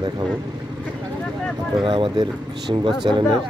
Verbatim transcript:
দেখাবো। আপনারা আমাদের ফিশিং বস চ্যানেলের